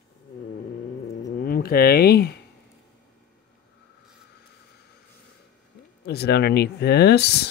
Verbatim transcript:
Okay. Is it underneath this?